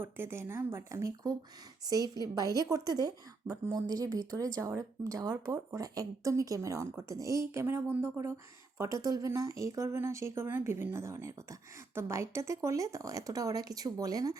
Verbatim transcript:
করতে দেয় না, বাট আমি খুব সেফলি বাইরে করতে দেয়, বাট মন্দিরের ভিতরে যাওয়ার যাওয়ার পর ওরা একদমই ক্যামেরা অন করতে দেয়। এই ক্যামেরা বন্ধ করো, ফটো তুলবে না, এই করবে না, সেই করবে না, বিভিন্ন ধরনের কথা। তো বাইকটাতে করলে তো এতটা ওরা কিছু বলে না,